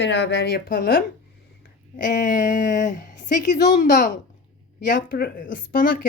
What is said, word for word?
beraber yapalım. Ee, sekiz on dal yapra- ıspanak